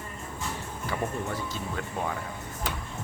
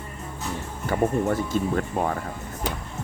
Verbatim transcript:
กับบ่ฮู้ว่าสิกินเบิดบ่นะครับ